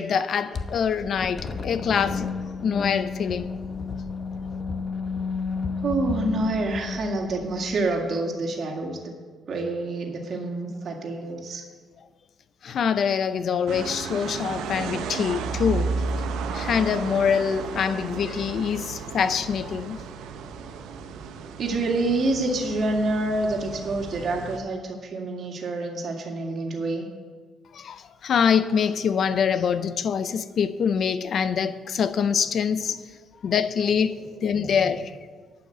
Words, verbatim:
The Other Night, a classic noir film. Oh, Noir. I love the atmosphere of those, the shadows, the prey, the film fatales. Ha, the dialogue is always so sharp and witty too, and the moral ambiguity is fascinating. It really is. It's a genre that explores the darker sides of human nature in such an elegant way. Ha, it makes you wonder about the choices people make and the circumstance that lead them there.